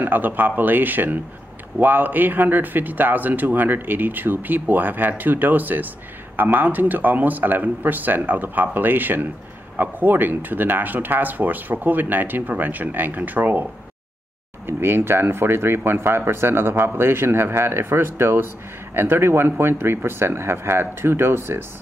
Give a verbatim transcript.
of the population, while eight hundred fifty thousand two hundred eighty-two people have had two doses, amounting to almost eleven percent of the population, according to the National Task Force for COVID nineteen Prevention and Control. In Vientiane, forty-three point five percent of the population have had a first dose and thirty-one point three percent have had two doses.